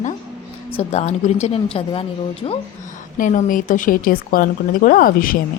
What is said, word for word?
So దాని గురించి నేను చదివాను ఈరోజు. నేను మీతో షేర్ చేసుకోవాలనుకున్నది కూడా ఆ విషయమే.